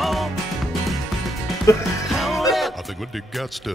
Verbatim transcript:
I think we got stuff.